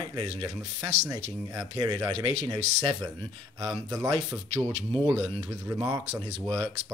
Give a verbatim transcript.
Ladies and gentlemen, fascinating uh, period item, eighteen oh seven, um, the life of George Morland with remarks on his works by